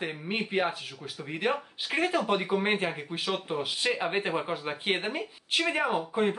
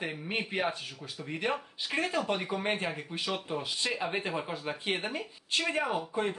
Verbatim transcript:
mi piace su questo video, scrivete un po' di commenti anche qui sotto se avete qualcosa da chiedermi. Ci vediamo con il